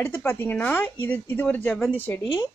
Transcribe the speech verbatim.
அடுத்து பார்த்தீங்கன்னா இது இது ஒரு ஜவ்வந்தி செடி.